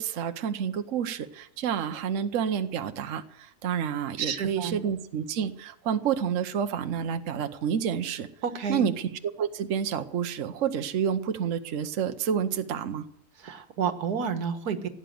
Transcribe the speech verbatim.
词啊串成一个故事，这样啊还能锻炼表达。当然啊，也可以是的设定情境，换不同的说法呢来表达同一件事。那你，OK。平时会自编小故事，或者是用不同的角色自问自答吗？我偶尔呢会编